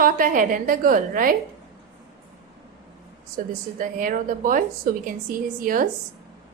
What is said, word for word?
shorter hair than the girl, right? So this is the hair of the boy. So we can see his ears.